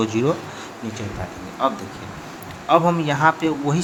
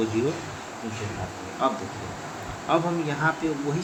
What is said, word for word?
Zero नीचे उतारेंगे। अब देखिए, अब हम यहाँ पे वही